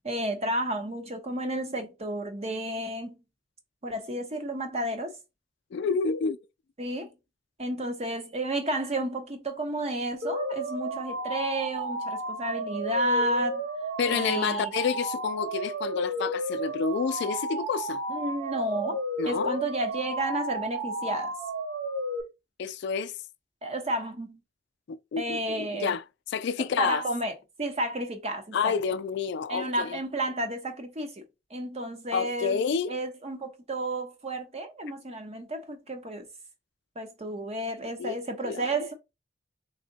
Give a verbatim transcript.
Eh, he trabajado mucho como en el sector de, por así decirlo, mataderos, ¿sí? Entonces eh, me cansé un poquito como de eso, es mucho ajetreo, mucha responsabilidad. Pero en el eh, matadero yo supongo que ves cuando las vacas se reproducen, ese tipo de cosas, no, es ¿no? cuando ya llegan a ser beneficiadas. Eso es, O sea, eh, ya, para sacrificadas. comer, sí, sacrificadas, Ay, exacto, Dios mío, en ok, una, en plantas de sacrificio. ok. Entonces es un poquito fuerte emocionalmente porque pues, pues tú ver ese, ese proceso.